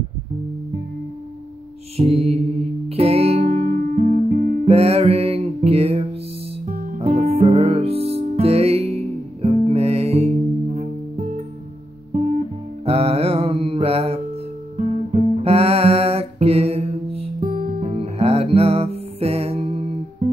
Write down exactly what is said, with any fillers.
She came bearing gifts on the first day of May. I unwrapped the package and had nothing